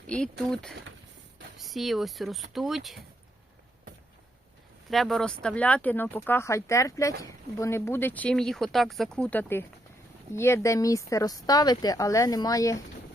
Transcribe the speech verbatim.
І тут всі ось ростуть. Треба розставляти, але поки хай терплять, бо не буде чим їх отак закутати. Є де місце розставити, але немає